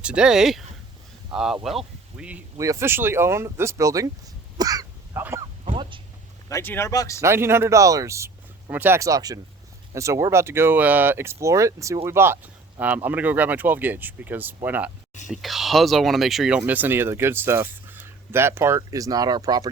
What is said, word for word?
Today, uh, well, we we officially own this building. how, how much? Nineteen hundred bucks. Nineteen hundred dollars from a tax auction, and so we're about to go uh, explore it and see what we bought. Um, I'm gonna go grab my twelve gauge because why not? Because I want to make sure you don't miss any of the good stuff. That part is not our property.